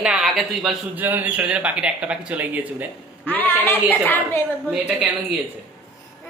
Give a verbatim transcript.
না আগে তুই বল সূর্য যখন সরে যাবে পাখিটা একটা পাখি চলে গিয়েছে উড়ে। মেয়েটা কেন গিয়েছে? মেয়েটা কেন গিয়েছে?